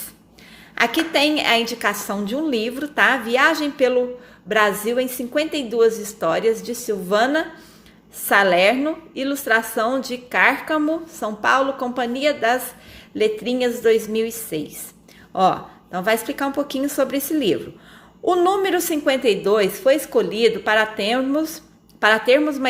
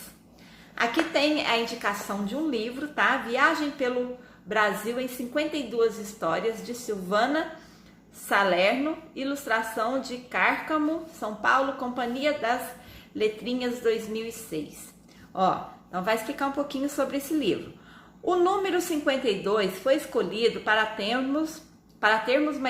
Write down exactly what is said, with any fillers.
Aqui tem a indicação de um livro, tá? Viagem pelo Brasil em cinquenta e duas histórias, de Silvana Salerno, ilustração de Cárcamo, São Paulo, Companhia das Letrinhas dois mil e seis. Ó, então vai explicar um pouquinho sobre esse livro. O número cinquenta e dois foi escolhido para termos, para termos uma